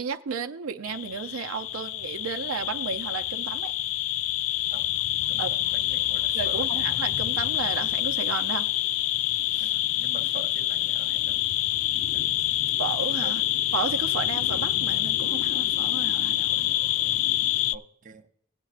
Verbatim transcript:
Nhắc đến Việt Nam thì người ta sẽ auto nghĩ đến là bánh mì hoặc là cơm tấm ấy. Ừ. Rồi cũng không hẳn là cơm tấm là đặc sản của Sài Gòn đâu. Nhưng mà phở thì lạnh nào hay đâu? Phở hả? Phở thì có phở Nam, phở Bắc mà nên cũng không hẳn là phở là đâu. Ok.